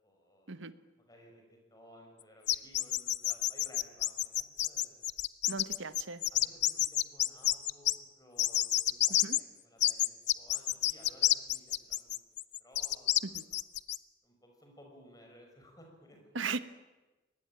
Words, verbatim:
Mh-mh. Magari reggaeton, quelle robe lì, o il poi il rap anche. Rap Non ti piace? a meno che non sia suonato, proprio tipo il pop Mh-mh. tecno, la band che suona, sì, allora sì, mi piace tanto. Però non lo Mh-mh. so, son un po' son un po' boomer su alcune cose.